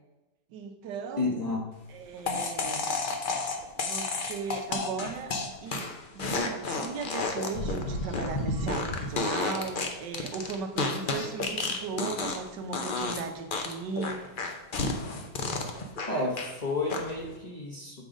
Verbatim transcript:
Então, é, você agora, e você tinha desejo de trabalhar nessa área profissional, é, ou foi uma coisa que você estudou, aconteceu uma oportunidade aqui? É, foi meio que isso.